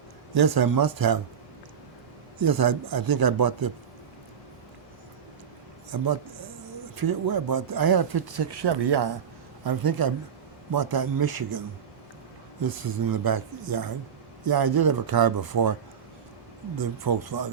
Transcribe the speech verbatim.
Yes, I must have. Yes, I I think I bought the. I bought. I forget where I bought. I had a fifty-six Chevy. Yeah, I think I bought that in Michigan. This is in the backyard. Yeah, I did have a car before the Volkswagen.